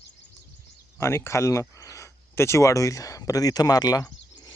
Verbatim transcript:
आणि खालनं त्याची वाढ होईल. परत इथं मारला